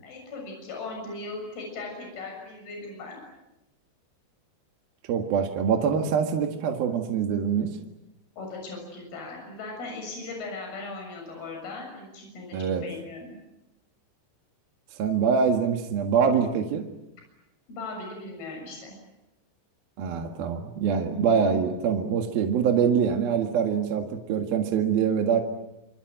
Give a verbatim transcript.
Ay, tabii ki onca yıl tekrar tekrar izledim ben. Çok başka. Vatanın Sensin'deki performansını izledin mi hiç? O da çok güzel. Zaten eşiyle beraber oynuyordu orada. İkisini de çok Evet. beğeniyorum. Sen bayağı izlemişsin ya. Babil peki? Babil'i bilmiyorum işte. Ha tamam. Yani bayağı iyi. Tamam. Okey. Burada belli yani. Ali Tergenç artık Görkem Sevindi'ye veda